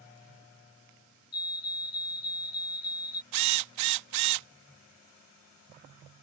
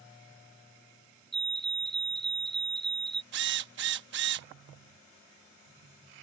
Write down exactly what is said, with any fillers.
(no speech)